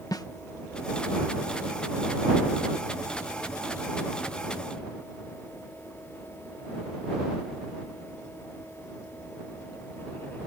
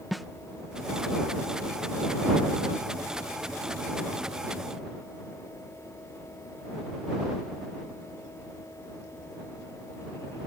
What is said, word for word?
(no speech)